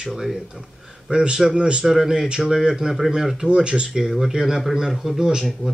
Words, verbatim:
человеком. Потому что, с одной стороны, человек, например, творческий, вот я, например, художник, вот